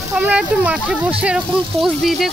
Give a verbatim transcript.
আমরা একটু মাঠে বসে এরকম পোজ দিতে